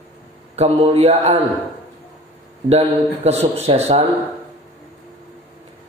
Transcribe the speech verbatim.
kemuliaan dan kesuksesan